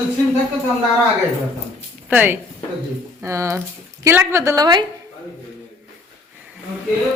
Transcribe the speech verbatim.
তাই কি লাগবে দুলা ভাই?